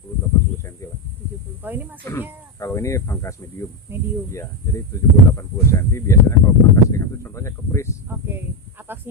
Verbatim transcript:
puluh delapan puluh sentimeter lah. tujuh puluh. Kalau ini maksudnya? Kalau ini pangkas medium. Medium. Ya, jadi tujuh puluh delapan puluh sentimeter biasanya kalau pangkas ringan itu contohnya kepris. Oke. Okay. Atasnya